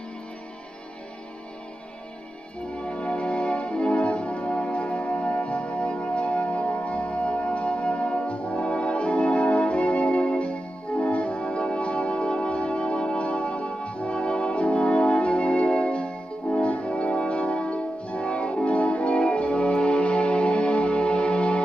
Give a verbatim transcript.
(no speech)